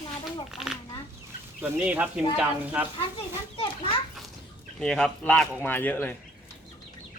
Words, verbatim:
นาต้องหลบกันหน่อยนะส่วนนี้ครับชิมจังครับชั้นสี่ชั้นเจ็ดนะนี่ครับลากออกมาเยอะเลย